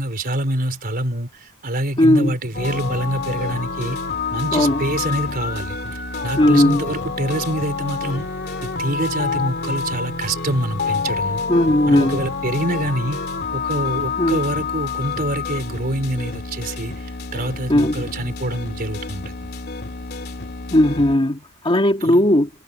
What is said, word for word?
విశాలమైన స్థలము, అలాగే కింద హ్మ్. వాటి వేర్లు బలంగా పెరగడానికి మంచి అవును. స్పేస్ అనేది కావాలి. నాకు హ్మ్. తెలిసినంత వరకు టెర్రస్ మీద అయితే మాత్రం ఈ తీగ జాతి మొక్కలు చాలా కష్టం మనం పెంచడము. హ్మ్. మనం హ్మ్. ఒకవేళ పెరిగినా గానీ ఒక ఒక్క హ్మ్. వరకు కొంతవరకే గ్రోయింగ్ అనేది వచ్చేసి తర్వాత హ్మ్. మొక్కలు చనిపోవడం జరుగుతూ ఉంటది. హుహు. అలానే ఇప్పుడు